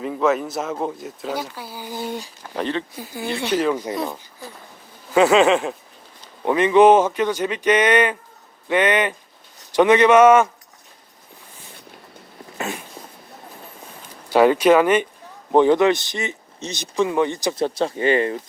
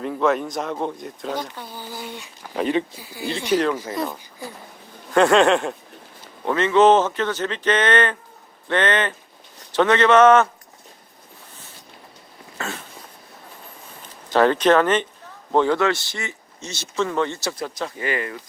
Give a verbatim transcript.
민구가 인사하고 이제 들어가자. 아, 이렇게 이렇게 영상이 나와. 오민구 학교에서 재밌게. 네. 저녁에 봐. 자, 이렇게 하니 뭐 여덟 시 이십 분 뭐 이척저척. 예,